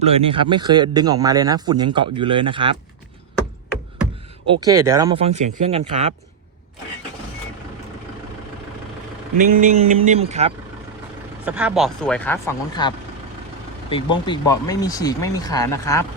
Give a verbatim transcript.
เลยนี่ครับไม่เคยดึงออกมาเลยนะฝุ่นยังเกาะอยู่เลยนะครับโอเคเดี๋ยวเรามาฟังเสียงเครื่องกันครับนิ่งๆ นิ่มๆครับสภาพเบาะสวยครับฝั่งคนขับปีกบงปีกเบาะไม่มีฉีกไม่มีขานะครับ